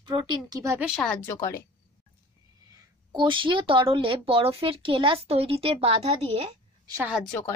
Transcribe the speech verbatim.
Protein কিভাবে সাহায্য করে? কোষীয় তরলে বরফের কেলাস তৈরিতে বাধা দিয়ে সাহায্য করে।